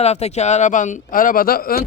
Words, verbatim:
taraftaki araban arabada ön